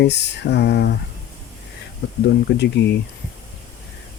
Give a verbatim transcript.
guys, uh, at doon ko jigi